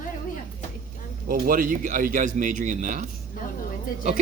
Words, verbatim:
Why do we have to take it? Well, what are you, are you guys majoring in math? No, no, it's a general. Okay.